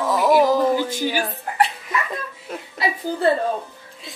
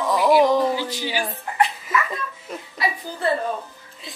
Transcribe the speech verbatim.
Oh, yeah. I pulled that up.